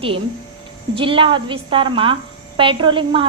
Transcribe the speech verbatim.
team જિલ્લા હદ વિસ્તારમાં પેટ્રોલિંગમાં